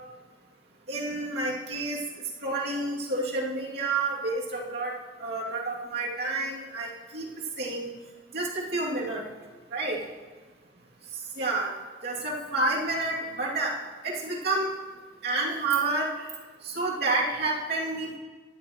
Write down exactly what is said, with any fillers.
In my case, scrolling social media waste a lot, uh, lot of my time. I keep saying just a few minutes, right? Yeah, just a five minute, but uh, it's become an hour. So that happened